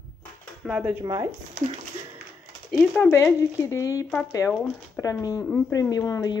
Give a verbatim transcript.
nada demais. E também adquiri papel para mim imprimir um livro